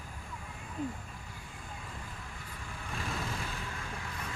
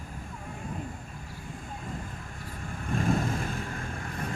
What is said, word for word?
(no speech)